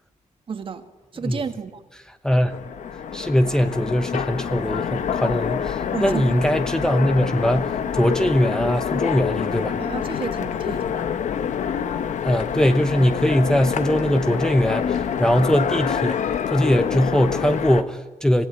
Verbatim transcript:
不知道是个嗯，建筑吗？呃，是个建筑，就是很丑的一个很夸张的一个。那你应该知道那个什么拙政园啊、苏州园林，对吧？啊，这些听过，这些听过。呃，对，就是你可以在苏州那个拙政园，然后坐地铁，坐地铁之后穿过这个